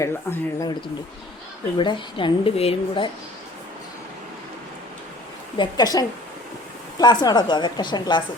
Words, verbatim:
വെള്ളം വെള്ളം എടുത്തിട്ടുണ്ട്. ഇവിടെ രണ്ട് പേരും കൂടെ വെക്കേഷൻ ക്ലാസ് നടക്കുക. Vacation class